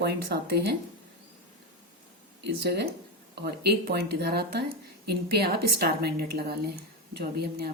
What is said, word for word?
points आते हैं इस जगह और एक पॉइंट इधर आता है, इन पे आप स्टार मैग्नेट लगा लें जो अभी हमने